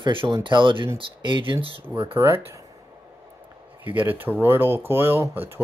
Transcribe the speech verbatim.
Artificial intelligence agents were correct. If you get a toroidal coil, a